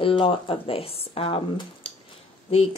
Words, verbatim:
a lot of this. Um, the